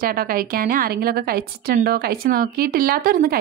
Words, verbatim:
Taste ആട്ടോ കഴിക്കാൻ. ആരെങ്കിലുമൊക്കെ കഴിച്ചിട്ടുണ്ടോ? കഴിച്ച് നോക്കിയിട്ടില്ലാത്തവരൊന്ന്